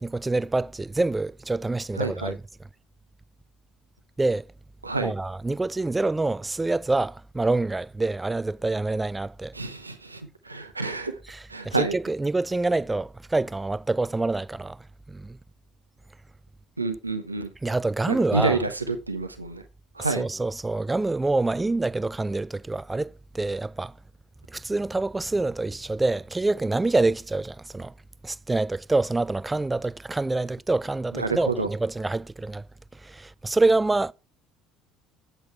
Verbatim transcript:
ニコチネルパッチ、全部一応試してみたことあはい。るんですよね。で、はい。まあ、ニコチンゼロの吸うやつは、まあ、論外で、あれは絶対やめれないなって。結はい。局、ニコチンがないと不快感は全く収まらないから。うん、うんうんうん。で、あとガなんかムは、イライラするって言いますもんね。はそうい。そうそう、ガムもまあいいんだけど噛んでるときは、あれってやっぱ、普通のタバコ吸うのと一緒で、結局波ができちゃうじゃん。その、吸ってないときと、その後の噛んだとき、噛んでないときと、噛んだときのこのニなるほど。コチンが入ってくるんじゃなくて。それがまあ